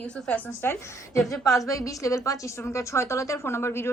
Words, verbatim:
Yusuf fashion style, যেটা হচ্ছে পাঁচ বাই বিশ লেভেল পাঁচ ইস্টার্ন মার্কেট ছয় তলাতে। Phone number video